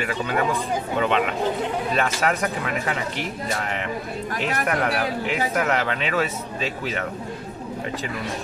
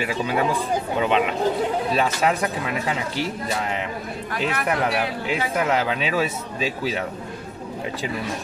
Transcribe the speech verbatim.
Les recomendamos probarla. La salsa que manejan aquí, la, esta, la, esta, la de habanero, es de cuidado. Echen uno.